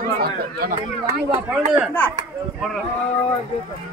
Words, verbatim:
வாங்க பழு